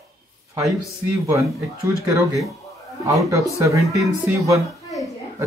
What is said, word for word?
five C one एक choose करोगे out of seventeen C one